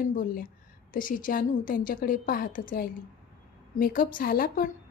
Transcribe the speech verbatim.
बोलल्या तशी जानू त्यांच्याकडे पाहतच राहिली. मेकअप झाला पण